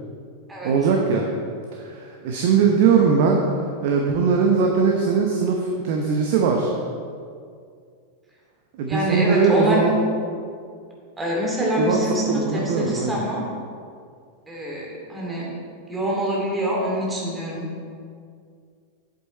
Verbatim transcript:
Evet. Olacak ya. E şimdi diyorum ben, e, bunların zaten hepsinin sınıf temsilcisi var. E Yani biz evet bunları o olay zaman e, mesela bizim sınıf WhatsApp'tan tutuyoruz temsilcisi yani. ama e, hani yoğun olabiliyor. Onun için diyorum.